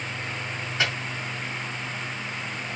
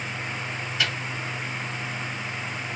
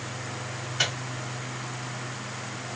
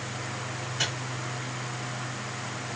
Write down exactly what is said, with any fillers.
(no speech)